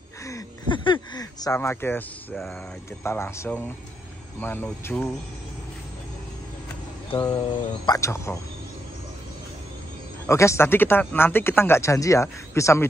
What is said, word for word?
Sama guys, ya, kita langsung menuju ke Pak Joko. Oke, guys, tadi kita nanti kita nggak janji ya bisa